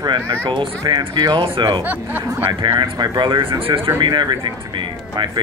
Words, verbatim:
And Nicole Stepanski also. My parents, my brothers and sister mean everything to me. My